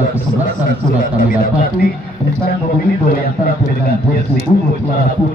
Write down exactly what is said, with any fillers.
kesebelasan sudah kami dapati Insan Mobilindo yang tampil dengan jersey ungu Clara Putih